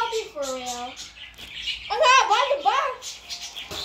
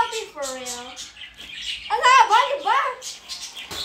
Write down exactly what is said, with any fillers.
For real. I got a bunch of bugs.